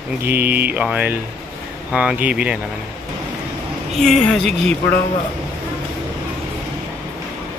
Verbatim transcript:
घी, oil, हाँ घी भी लेना मैंने। ये है जी घी पड़ा हुआ।